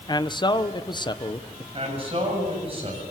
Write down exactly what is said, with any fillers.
And so it was settled. And so it was settled.